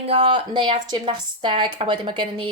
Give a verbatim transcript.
neud gymnasteg, a wedyn ma' gennyn ni